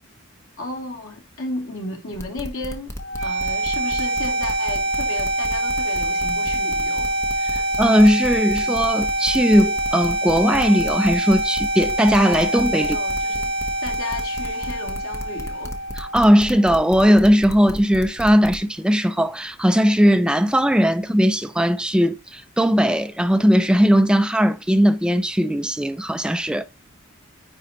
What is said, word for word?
哦，哎，你们你们那边，呃，是不是现在特别大家都特别流行过去旅游？呃，是说去呃国外旅游，还是说去别大家来东北旅游？没有，就是大家去黑龙江旅游。哦，是的，我有的时候就是刷短视频的时候，好像是南方人特别喜欢去东北，然后特别是黑龙江哈尔滨那边去旅行，好像是。